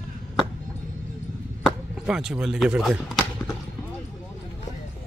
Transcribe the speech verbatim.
पाँच छः बॉल लेके फिरते।